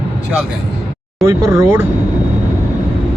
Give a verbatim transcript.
ਚੱਲਦੇ ਆਂ ਜੀ ਫਿਰੋਜ਼ਪੁਰ ਰੋਡ